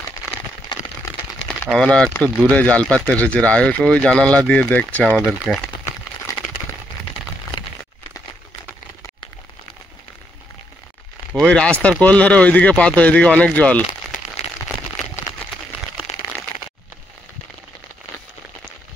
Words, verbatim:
আমরা একটু দূরে জাল পাততে এসেছি, আয়ুষ ওই জানালা দিয়ে দেখছে আমাদেরকে। ওই রাস্তার কোল ধরে ওইদিকে পাতো, ওইদিকে অনেক জল।